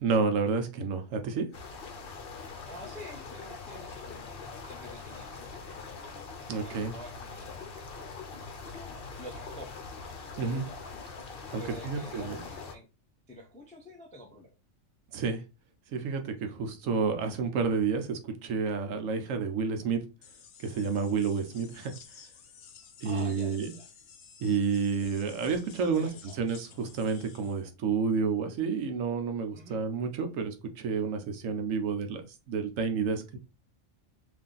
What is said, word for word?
No, la verdad es que no, ¿a ti sí? Ah, sí, sí, tiene mucho de de reggaetón, sobre Okey. todo actualmente. Lo escucho, Ujú. Aunque pero fíjate en si lo escucho, sí, no tengo problema. Sí, sí, fíjate que justo hace un par de días escuché a la hija de Will Smith, que se llama Willow Smith, Ah, ya, ya, y ya. y había escuchado algunas Tienes canciones nombres. justamente como de estudio o así, y no no me Ujú. gustaban mucho, pero escuché una sesión en vivo de las del Tiny Desk.